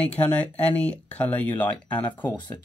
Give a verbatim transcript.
any color, any color you like, and of course the